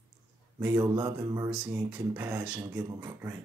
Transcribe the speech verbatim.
May your love and mercy and compassion give them strength.